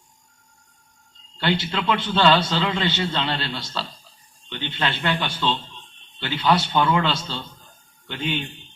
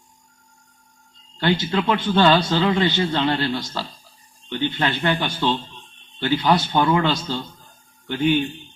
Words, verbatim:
काही चित्रपट सुद्धा सरळ रेषेत जाणारे नसतात. कधी फ्लॅशबॅक असतो, कधी फास्ट फॉरवर्ड असतं, कधी